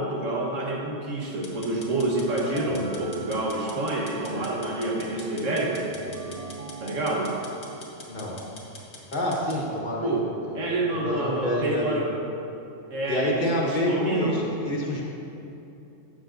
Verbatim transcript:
Portugal na Reconquista, quando os mouros invadiram Portugal e Espanha e tomaram ali a Península Ibérica. Tá ligado? Ah, sim, tomaram. É ali no, no, no território. É, e aí tem a ver com eles